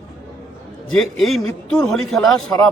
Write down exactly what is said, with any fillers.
যে এই মৃত্যুর হোলি খেলা সারা